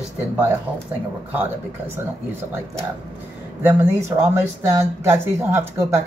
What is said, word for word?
Just didn't buy a whole thing of ricotta because I don't use it like that. Then when these are almost done, guys, these don't have to go back